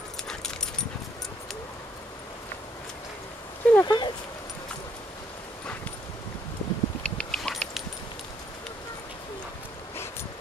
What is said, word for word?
Silakan.